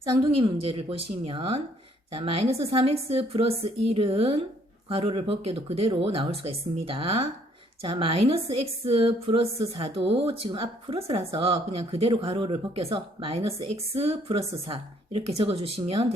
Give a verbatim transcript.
쌍둥이 문제를 보시면 자, 마이너스 삼 엑스 플러스 일은 괄호를 벗겨도 그대로 나올 수가 있습니다. 자, 마이너스 x 플러스 사도 지금 앞 플러스라서 그냥 그대로 괄호를 벗겨서 마이너스 x 플러스 사 이렇게 적어주시면